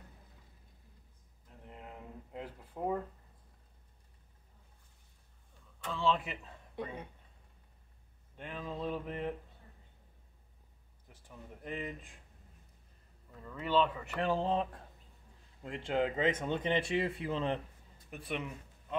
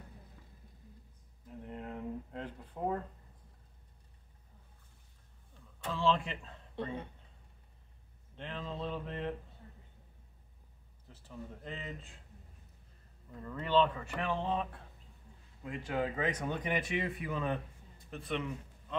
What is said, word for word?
And then, as before, unlock it, bring it down a little bit, just on the edge. We're going to relock our channel lock, which uh, Grace, I'm looking at you if you want to put some